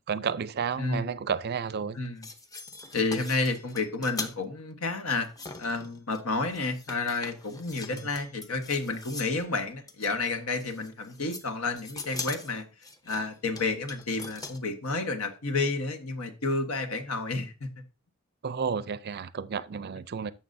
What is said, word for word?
Còn cậu thì sao? Ngày hôm nay Ừm. của cậu thế nào rồi? Ừm. Thì hôm nay thì công việc của mình nó cũng khá là, ờ, mệt mỏi nè, rồi rồi cũng nhiều deadline thì đôi khi mình cũng nghĩ giống bạn đó. Dạo này gần đây thì mình thậm chí còn lên những cái trang web mà, à, tìm việc để mình tìm, à, công việc mới rồi nộp C-V nữa, nhưng mà chưa có ai phản hồi. Ồ, thế à, thế à? Công nhận, nhưng mà nói chung là